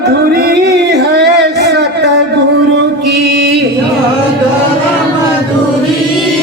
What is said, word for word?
मधुरी है सतगुरु की